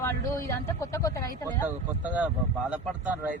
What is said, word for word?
వాళ్ళు ఇదంతా కొత్త కొత్తగా అయితే కొత్తగా బాధపడతారు రైతు